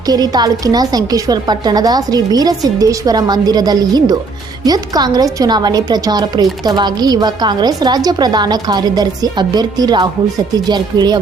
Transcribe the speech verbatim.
ಕೆರಿ ತಾಲೂಕಿನ ಸಂಕೇಶ್ವರ ಪಟ್ಟಣದ ಶ್ರೀ ವೀರಸಿದ್ದೇಶ್ವರ ಮಂದಿರದಲ್ಲಿ ಇಂದು ಯೂತ್ ಕಾಂಗ್ರೆಸ್ ಚುನಾವಣೆ ಪ್ರಚಾರ ಪ್ರಯುಕ್ತವಾಗಿ ಯುವ ಕಾಂಗ್ರೆಸ್ ರಾಜ್ಯ ಪ್ರಧಾನ ಕಾರ್ಯದರ್ಶಿ ಅಭ್ಯರ್ಥಿ ರಾಹುಲ್ ಸತೀಶ್ ಜಾರಕಿಹೊಳಿ